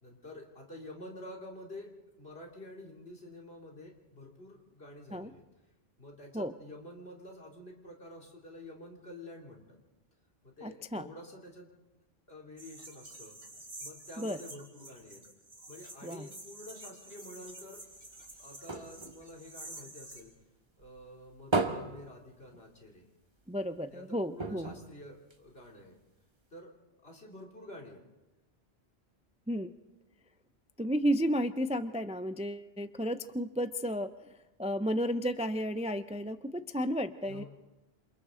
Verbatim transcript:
नंतर आता यमन रागामध्ये मराठी आणि हिंदी सिनेमामध्ये भरपूर गाणी झाली आहेत. मग त्याच्यात यमन मधलाच अजून एक प्रकार असतो, त्याला यमन कल्याण म्हणतात. मग ते थोडासा त्याच्यात व्हेरिएशन असतं. मग त्यामध्ये भरपूर गाणी आहेत. म्हणजे आणि पूर्ण शास्त्रीय म्हणाल तर आता तुम्हाला हे गाणं माहिती असेल, मधुरा में राधिका नाचे रे. बरोबर, हो हो, शास्त्रीय गाणं आहे. तर अशी भरपूर गाणी आहेत. तुम्ही ही जी माहिती सांगताय ना, म्हणजे खरंच खूपच अ, मनोरंजक आहे आणि ऐकायला खूपच छान वाटतंय.